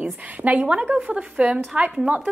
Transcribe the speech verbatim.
Now you want to go for the firm type, not the